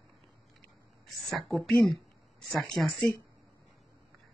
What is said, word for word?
sa copine, sa fiancée.